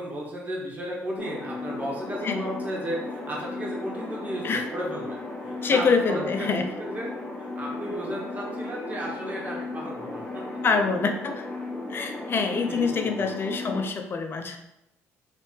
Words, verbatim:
বলছেন যে বিষয়টা কঠিন, আপনার বসের কাছে হ্যাঁ। মনে হচ্ছে যে আচ্ছা ঠিক আছে কঠিন তো কি হইছে করে ফেলবে। সে করে তারপর ফেলবে, হ্যাঁ। পরবর্তীতে আপনি বোঝাতে চাচ্ছিলেন যে আসলে এটা আমি পারব না। পারব না। হ্যাঁ, এই জিনিসটা কিন্তু আসলে সমস্যা করে মাঝে।